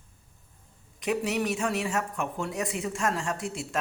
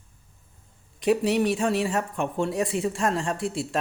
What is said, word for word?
คลิปนี้มีเท่านี้นะครับขอบคุณ เอฟ ซี ทุกท่านนะครับที่ติดตาม